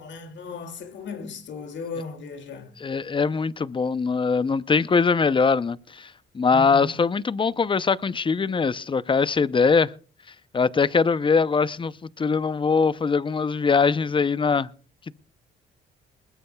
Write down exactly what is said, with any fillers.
né? Nossa, como é gostoso. Eu amo viajar. É, é muito bom, não, não tem coisa melhor, né? Mas Uhum. foi muito bom conversar contigo, Inês, trocar essa ideia. Eu até quero ver agora se no futuro eu não vou fazer algumas viagens aí na,